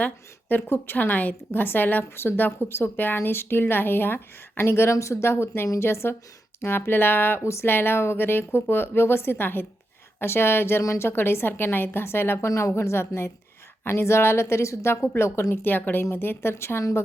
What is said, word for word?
तर खूप छान आहेत, घासायला सुद्धा खूप सोप्या आणि स्टील आहे ह्या आणि गरमसुद्धा होत नाही, म्हणजे असं आपल्याला उचलायला वगैरे खूप व्यवस्थित आहेत. अशा जर्मनच्या कढईसारख्या नाहीत, घासायला पण अवघड जात नाहीत आणि जळालं तरीसुद्धा खूप लवकर निघते या कढईमध्ये. तर छान बघ